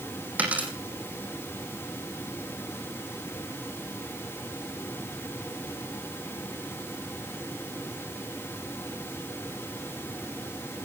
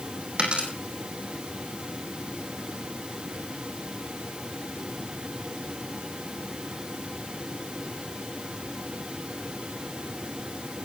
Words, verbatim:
(no speech)